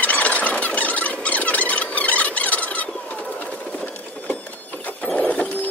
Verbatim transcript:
(no speech)